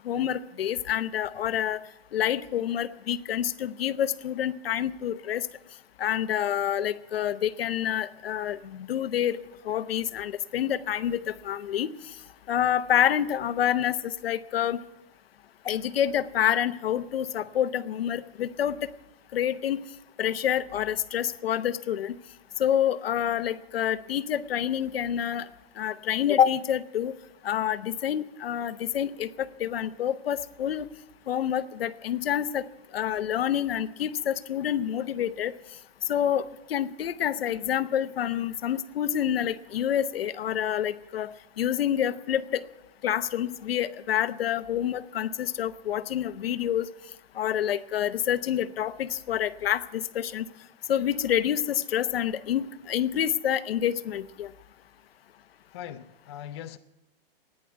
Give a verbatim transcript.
homework days and uh, or a light homework weekends to give a student time to rest and uh, like uh, they can uh, uh, do their hobbies and spend the time with the family. Uh, parent awareness is like uh, educate the parent how to support a homework without creating pressure or a stress for the student. So uh, like uh, teacher training can uh, uh, train a teacher to uh, design uh, design effective and purposeful homework that enhances the uh, learning and keeps the student motivated. So can take as an example from some schools in uh, like U S A or uh, like uh, using a flipped classrooms we, where the homework consists of watching a videos or uh, like uh, researching a topics for a class discussions, so which reduce the stress and inc- increase the engagement. Yeah. Fine. Uh, yes,